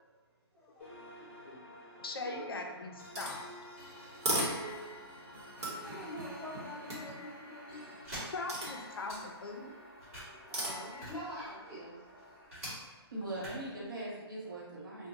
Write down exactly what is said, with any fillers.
Shake and stop. Stop this talking food. No, I don't feel. Well, I need to pass it this way to line.